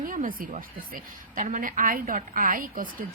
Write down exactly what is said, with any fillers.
আমার জিরো আসতেছে, তার মানে I dot I equals to